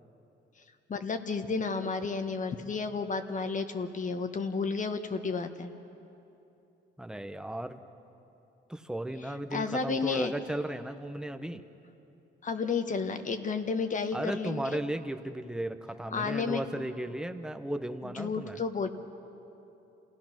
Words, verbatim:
मतलब जिस दिन हमारी एनिवर्सरी है वो बात तुम्हारे लिए छोटी है, वो तुम भूल गए, वो छोटी बात है। अरे यार, तो सॉरी ना, अभी दिन ऐसा खत्म भी तो हो नहीं है। जाएगा, चल रहे हैं ना घूमने अभी। अब नहीं चलना, एक घंटे में क्या ही कर अरे तुम्हारे लेंगे। लिए गिफ्ट भी ले रखा था मैंने आने में एनिवर्सरी के लिए, मैं वो दूंगा ना झूठ तुम्हें। तो बोल